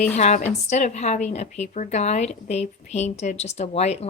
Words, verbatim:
They have, instead of having a paper guide, they've painted just a white